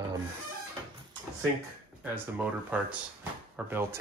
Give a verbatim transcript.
um, think as the motor parts are built